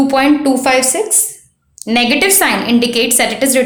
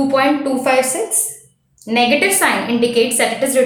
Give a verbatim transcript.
two point two five six. Negative sign indicates that it is written